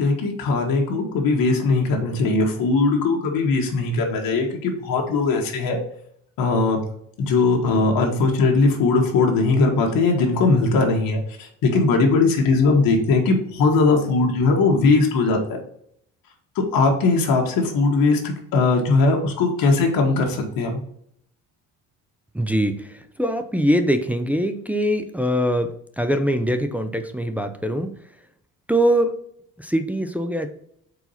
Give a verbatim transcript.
है कि खाने को कभी वेस्ट नहीं करना चाहिए, फूड को कभी वेस्ट नहीं करना चाहिए क्योंकि बहुत लोग ऐसे हैं अ, जो अ, अनफॉर्चुनेटली फूड अफ़ोर्ड नहीं कर पाते या जिनको मिलता नहीं है। लेकिन बड़ी-बड़ी सिटीज़ में हम देखते हैं कि बहुत ज़्यादा फूड जो है वो वेस्ट हो जाता है। तो आपके हिसाब से फूड वेस्ट अ, जो है उसको कैसे कम कर सकते हैं हम? जी, तो आप ये देखेंगे कि अ, अगर मैं इंडिया के कॉन्टेक्स्ट में ही बात करूँ, तो सिटीज़ हो गया